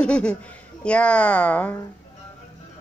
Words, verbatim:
Yeah.